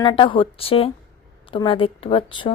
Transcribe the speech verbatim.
রান্নাটা হচ্ছে তোমরা দেখতে পাচ্ছ।